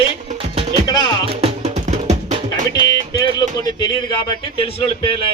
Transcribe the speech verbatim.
ఇక్కడ కమిటీ పేర్లు కొన్ని తెలియదు కాబట్టి తెలిసిన వాళ్ళ పేర్లు